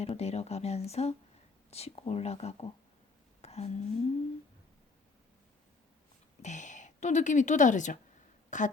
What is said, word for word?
아래로 내려가면서 치고 올라가고 간. 네, 또 느낌이 또 다르죠.